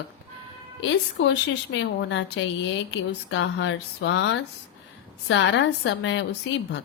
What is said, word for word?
इस कोशिश में होना चाहिए कि उसका हर श्वास, सारा समय उसी भक्ति